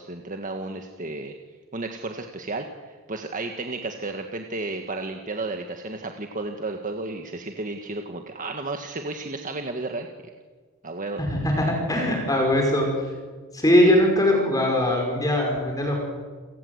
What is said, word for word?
se entrena un este un ex fuerza especial, pues hay técnicas que de repente para limpiado de habitaciones aplico dentro del juego y se siente bien chido como que, ah, no mames, ese güey sí le sabe en la vida real. Y yo, a huevo. A hueso. Sí, yo nunca lo he jugado. Algún día, algún día lo